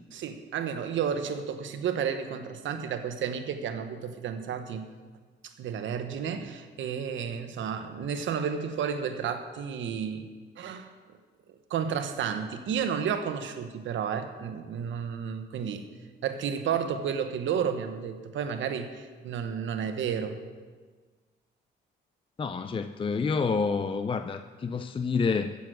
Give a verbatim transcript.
Sì, almeno io ho ricevuto questi due pareri contrastanti da queste amiche che hanno avuto fidanzati della Vergine e insomma ne sono venuti fuori due tratti contrastanti. Io non li ho conosciuti però, eh, non- quindi eh, ti riporto quello che loro mi hanno detto, poi magari non, non è vero. No, certo, io guarda, ti posso dire.